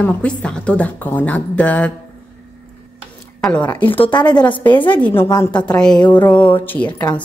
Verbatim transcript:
abbiamo acquistato da Conad. Allora, il totale della spesa è di novantatré euro circa,